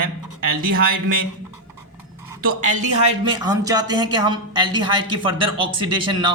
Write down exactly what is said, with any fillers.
Aldehyde में। तो aldehyde में हम चाहते हैं कि हम एल्डिहाइड की फर्दर ऑक्सीडेशन ना